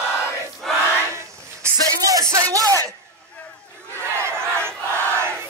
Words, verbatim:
Say what? Say what?